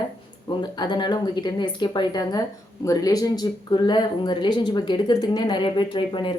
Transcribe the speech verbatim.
உங்கள் அதனால் உங்ககிட்டேருந்து எஸ்கேப் ஆகிட்டாங்க. உங்கள் ரிலேஷன்ஷிப்புக்குள்ளே உங்கள் ரிலேஷன்ஷிப்பை கெடுக்கிறதுக்குன்னே நிறைய பேர் ட்ரை பண்ணியிருக்காங்க.